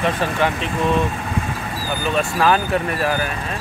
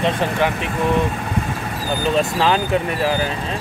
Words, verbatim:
मकर संक्रांति को हम लोग स्नान करने जा रहे हैं।